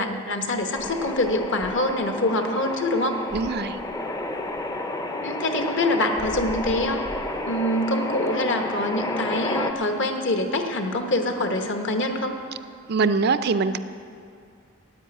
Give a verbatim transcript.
làm sao để sắp xếp công việc hiệu quả hơn này, nó phù hợp hơn chứ, đúng không? Đúng rồi. Ừm, thế thì không biết là bạn có dùng những cái, ơ, ừm, công cụ hay là có những cái, ơ, thói quen gì để tách hẳn công việc ra khỏi đời sống cá nhân không? Mình á thì mình